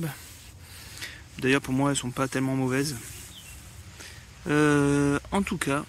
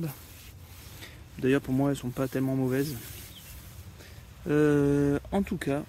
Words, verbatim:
D'ailleurs pour moi elles sont pas tellement mauvaises. Euh, en tout cas,